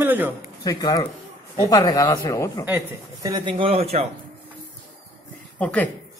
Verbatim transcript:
yo. Sí, claro. O para regalárselo a otro. Este, este le tengo los ocho. ¿Por qué?